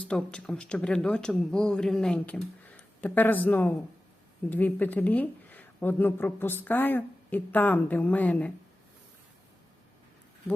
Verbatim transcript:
стовпчиком, щоб рядочок був рівненьким. Тепер знову дві петлі, одну пропускаю, і там, де в мене